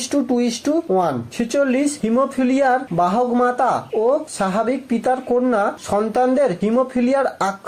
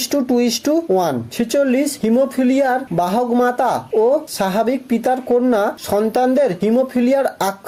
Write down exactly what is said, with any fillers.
Two two is to one. ছেচল্লিশ হিমোফিলিয়ার বাহক মাতা ও স্বাভাবিক পিতার কন্যা সন্তানদের হিমোফিলিয়ার